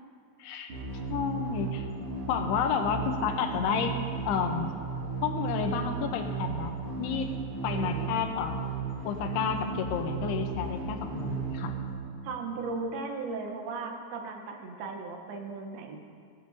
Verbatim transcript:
ใช่หวังว่าแบบว่าคุณตั๊กอาจจะได้เอ่อข้อมูลอะไรบ้างเพื่อไปแพลนนะนี่ไปมาแค่เอ่อโอซาก้ากับเกียวโตไงก็เลยแชร์ได้แค่สองเมืองนี้ค่ะความรู้ด้านนี้เลยเพราะว่ากำลังตัดสินใจอยู่ว่าไปเมืองไหน